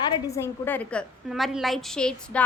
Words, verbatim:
வேறு டிசைன் கூட இருக்குது. இந்த மாதிரி லைட் ஷேட்ஸ்